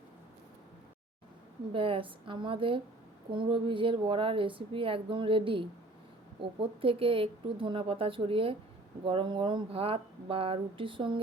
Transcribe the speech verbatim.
ব্যাস, আমাদের কুমড়ো বীজের বড়ার রেসিপি একদম রেডি। ওপর থেকে একটু ধনেপাতা ছড়িয়ে গরম গরম ভাত বা রুটির সঙ্গে